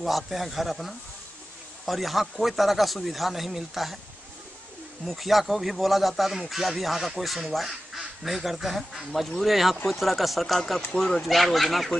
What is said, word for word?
वो आते हैं घर अपना, और यहाँ कोई तरह का सुविधा नहीं मिलता है। मुखिया को भी बोला जाता है तो मुखिया भी यहाँ का कोई सुनवाई नहीं करते हैं। मजबूरी है, यहाँ कोई तरह का सरकार का कोई रोजगार योजना कोई